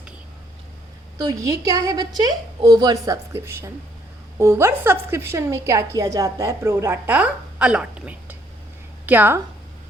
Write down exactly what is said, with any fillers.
तो ये क्या है बच्चे, ओवर सब्सक्रिप्शन। ओवर सब्सक्रिप्शन में क्या किया जाता है, प्रो राटा अलॉटमेंट। क्या